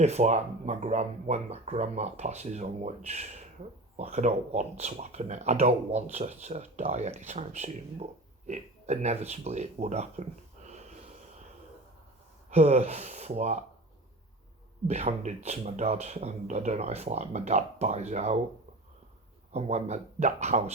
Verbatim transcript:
Before my grand, when my grandma passes on, which, like, I don't want to happen. I don't want her to die anytime soon, but it inevitably it would happen. Her flat be handed to my dad, and I don't know if like my dad buys it out, and when my, that house